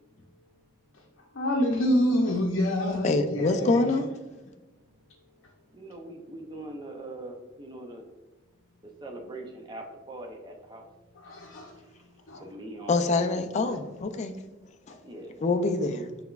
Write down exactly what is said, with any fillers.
Hallelujah. Wait, what's going on? You know, we we doing the uh, you know the the celebration after party at the house. For me on Oh, Saturday? Oh, okay. Yeah. We'll be there.